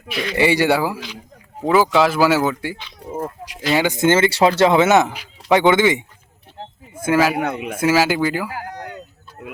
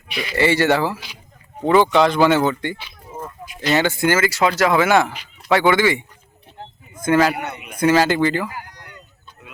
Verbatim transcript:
এই যে দেখো পুরো কাশবনে ভর্তি। এখানে একটা সিনেমেটিক শট যা হবে না ভাই, করে দিবি সিনেম্যাটিক সিনেম্যাটিক ভিডিও।